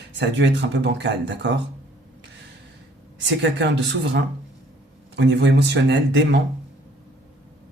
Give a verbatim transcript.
Ça a dû être un peu bancal, d'accord? C'est quelqu'un de souverain, au niveau émotionnel, d'aimant,